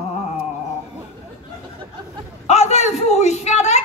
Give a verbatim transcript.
A ten twój świadek?